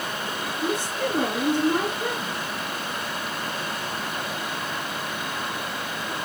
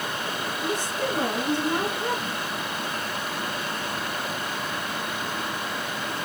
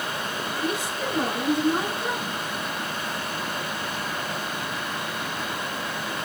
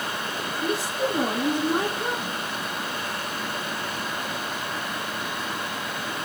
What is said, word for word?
Mister Rollins, my